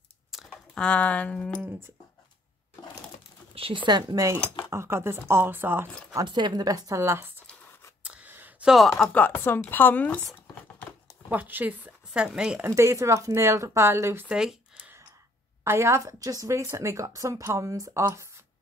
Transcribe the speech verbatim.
And she sent me, oh god, there's all sorts. I'm saving the best to last. So I've got some Poms, what she's sent me, and these are off Nailed by Lucy. I have just recently got some Poms off